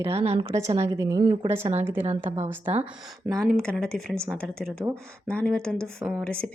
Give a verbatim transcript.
ನಾನು ಕೂಡ ಚೆನ್ನಾಗಿದ್ದೀನಿ, ನೀವು ಕೂಡ ಚೆನ್ನಾಗಿದ್ದೀರಾ ಅಂತ ಭಾವಿಸ್ತಾ ನಾನು ನಿಮ್ಮ ಕನ್ನಡತಿ ಫ್ರೆಂಡ್ಸ್ ಮಾತಾಡ್ತಿರೋದು. ನಾನಿವತ್ತೊಂದು ರೆಸಿಪಿ